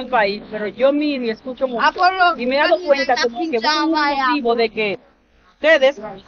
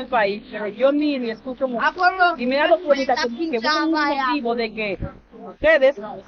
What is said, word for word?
el país, pero yo Mimi escucho mucho y me he dado cuenta que buscan un motivo de que ustedes